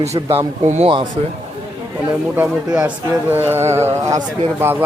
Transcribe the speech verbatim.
মরিচের দাম কমও আছে, মানে মোটামুটি আজকের আজকের বাজার